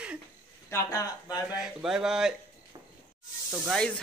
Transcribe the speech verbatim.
Tata bye bye bye bye. तो guys